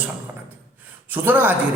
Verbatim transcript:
শর্করাতে। সুতরাং আজকের